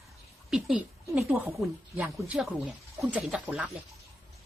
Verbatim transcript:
ปิติในตัวของคุณอย่างคุณเชื่อครูเนี่ยคุณจะเห็นจากผลลัพธ์เลย